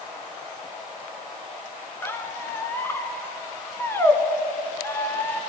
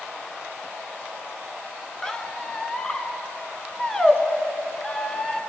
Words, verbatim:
(no speech)